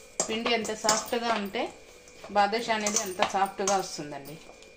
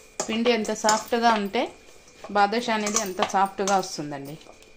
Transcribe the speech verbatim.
పిండి ఎంత సాఫ్ట్గా ఉంటే బాదుషా అనేది అంత సాఫ్ట్గా వస్తుందండి.